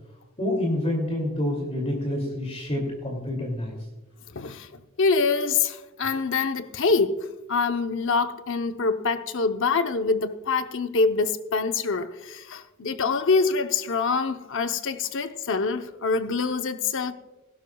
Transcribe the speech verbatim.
Who invented those ridiculously shaped computer knives? It is, and then the tape. I'm locked in perpetual battle with the packing tape dispenser. It always rips wrong, or sticks to itself, or glues itself.